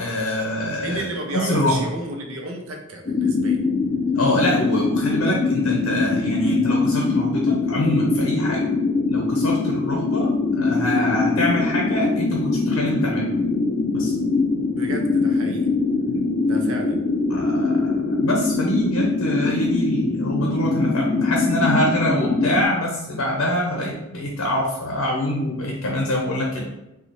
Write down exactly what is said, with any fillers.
آه مين اللي ما بيعومش يعوم واللي بيعوم تكه بالنسبه لي. اه لا وخلي بالك انت انت يعني انت لو كسرت رهبتك عموما في اي حاجه، لو كسرت الرهبه هتعمل حاجه انت ما كنتش متخيل انك تعملها. بس بجد ده حقيقي، ده فعلا. آه بس فدي جت هي دي رهبه انا فعلا حاسس ان انا هغرق وبتاع، بس بعدها بقيت بقيت اعرف اعوم، وبقيت كمان زي ما بقول لك كده